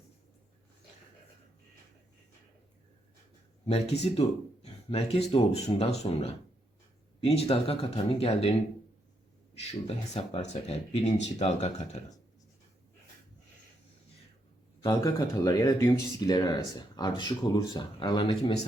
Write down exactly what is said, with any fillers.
Merkezi do merkez doğrusundan sonra birinci dalga katarının geldiğini şurada hesaplarsak eğer birinci dalga katarı. Dalga katarları ya da düğüm çizgileri arası ardışık olursa aralarındaki mesafe